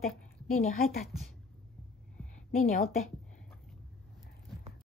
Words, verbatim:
で、リーニャハイタッチ。リーニャお手。